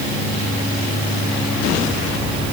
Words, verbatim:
(no speech)